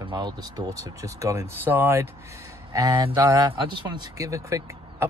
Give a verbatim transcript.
My oldest daughter have just gone inside, and uh, I just wanted to give a quick